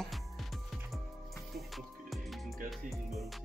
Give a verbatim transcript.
Oke, izin kasih izin baru.